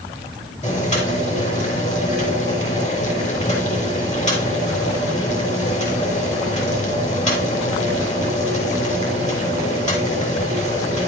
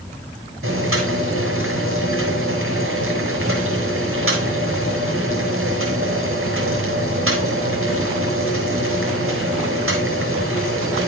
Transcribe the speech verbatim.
(no speech)